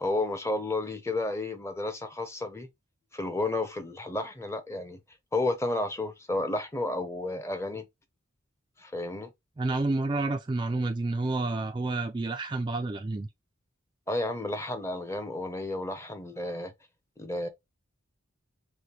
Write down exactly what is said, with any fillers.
هو ما شاء الله ليه كده ايه مدرسة خاصة بيه في الغنى وفي اللحن، لا يعني هو تامر عاشور سواء لحنه او اغانيه، فاهمني. انا اول مره اعرف المعلومه دي ان هو هو بيلحن بعض الاغاني. اه يا عم، لحن ألغام أغنية ولحن ل...